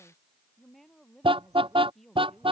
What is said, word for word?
Your manner of living has a great deal to do with